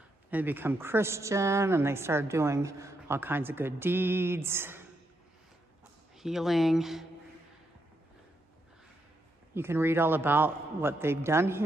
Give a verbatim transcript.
They become Christian and they start doing all kinds of good deeds, healing. You can read all about what they've done here.